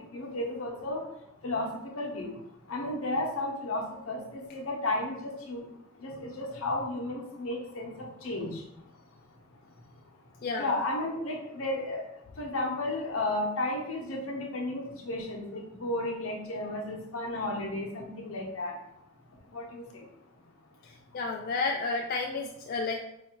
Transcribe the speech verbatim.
view, there is also philosophical view. I mean, there are some philosophers, they say that time is just you, just is just how humans make sense of change. Yeah, Yeah. I mean, like there, for example, uh, time feels different depending on situations, like boring lecture versus fun holiday, something like that. What do you say? Yeah, where uh, time is uh, like